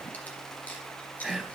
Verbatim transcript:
Damn.